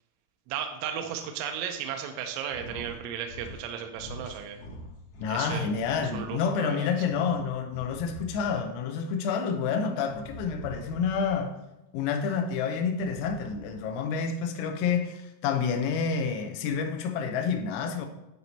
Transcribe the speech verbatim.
Da, da lujo escucharles y más en persona, que he tenido el privilegio de escucharles en persona, o sea que... Ah, genial. No, pero mira que no, no, no los he escuchado, no los he escuchado, los voy a anotar porque pues me parece una, una alternativa bien interesante. El, el drum and bass pues creo que también eh, sirve mucho para ir al gimnasio,